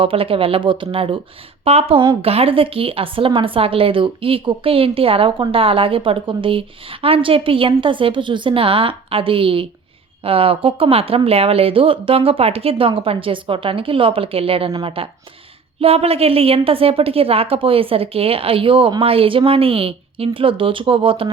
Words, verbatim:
లోపలికి వెళ్ళబోతున్నాడు. పాపం గాడిదకి అస్సలు మనసాగలేదు. ఈ కుక్క ఏంటి అరవకుండా అలాగే పడుకుంది అని చెప్పి ఎంతసేపు చూసినా అది కుక్క మాత్రం లేవలేదు. దొంగపాటికి దొంగ పని చేసుకోవటానికి లోపలికి వెళ్ళాడనమాట. లోపలికి వెళ్ళి ఎంతసేపటికి రాకపోయేసరికి అయ్యో మా యజమాని ఇంట్లో దోచుకోబోతున్నా